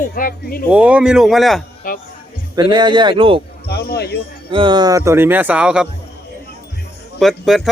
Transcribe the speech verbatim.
ครับมีลูกโอ้มีลูกมาแล้วครับเป็นแม่แยกลูกสาวน้อยอยู่เออตัวนี้แม่สาวครับเปิดเปิด